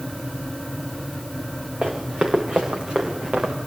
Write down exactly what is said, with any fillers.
(no speech)